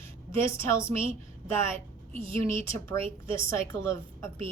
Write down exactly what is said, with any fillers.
This tells me that you need to break this cycle of, of being